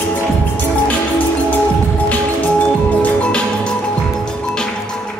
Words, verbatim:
(no speech)